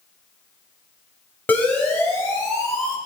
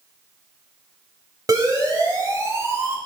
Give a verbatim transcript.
(no speech)